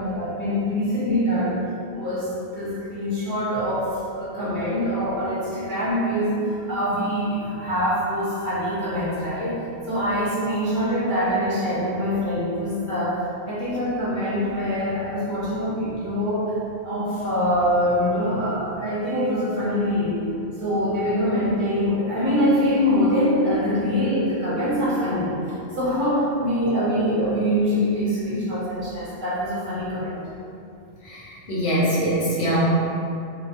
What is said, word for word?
uh, been recently done was the screenshot of a comment uh, on Instagram, because uh, we have those funny comments, right? So I screenshotted that and I shared with my friend. It was, uh, I think, a comment where I was watching a video of, uh, you know, uh, I think it was a funny reel. So they were commenting. I mean, I feel more than uh, the reel, the comments are funny. So we uh, we we usually take screenshots and share. So that was a funny comment. Yes, yes, yeah.